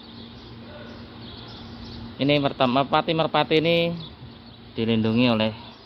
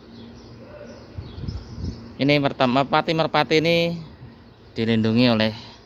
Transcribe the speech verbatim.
Ini merpati merpati ini dilindungi oleh